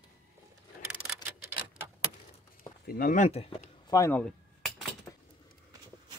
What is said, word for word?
Finalmente, finally.